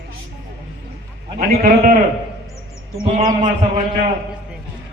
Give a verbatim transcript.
आणि खरं तर तुम्हा सर्वांच्या